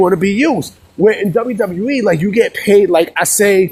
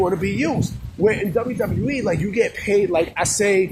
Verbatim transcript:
to be used. Where in W W E, like, you get paid, like I say,